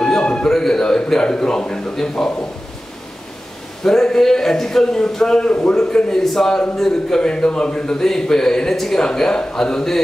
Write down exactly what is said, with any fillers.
அப்புறம் பிறகு அதை எப்படி அடுக்கிறோம் அப்படின்றதையும் பார்ப்போம். பிறகு எத்திக்கல் நியூட்ரல் ஒழுக்க நெறி சார்ந்து இருக்க வேண்டும் அப்படின்றதை இப்போ நினைச்சுக்கிறாங்க. அது வந்து